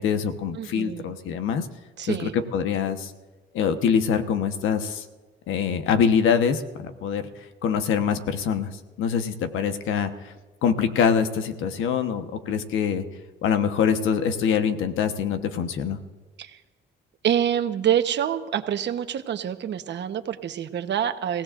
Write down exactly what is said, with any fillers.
o como Ujú. filtros y demás. Entonces, creo que Sí. podrías, eh, utilizar como estas, eh, habilidades para poder conocer más personas. No sé si te parezca complicada esta situación o o crees que a lo mejor esto esto ya lo intentaste y no te funcionó. Em, de hecho, aprecio mucho el consejo que me estás dando, porque sí es verdad, a